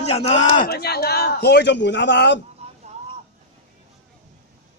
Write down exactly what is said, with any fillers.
人啊！揾人啊！開咗門啱啱？